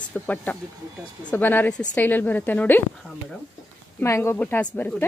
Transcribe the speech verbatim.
दुपट्टा सो Banarasi style ಅಲ್ಲಿ ಬರುತ್ತೆ ನೋಡಿ. ಹಾ ಮೇಡಂ ಮ್ಯಾಂಗೋ ಬುಟಾಸ್ ಬರುತ್ತೆ.